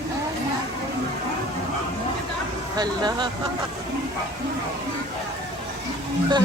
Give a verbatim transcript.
Allah.